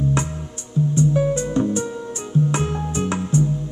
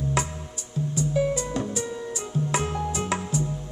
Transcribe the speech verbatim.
(no speech)